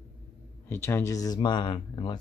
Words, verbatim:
he changes his mind and lets